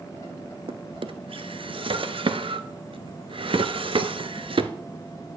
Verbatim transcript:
(no speech)